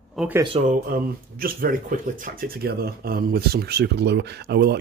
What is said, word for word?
Okay, so um, just very quickly tacked it together um, with some super glue. I will